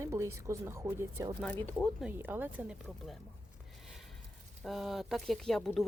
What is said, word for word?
близько знаходяться одна від одної, але це не проблема. Так як я буду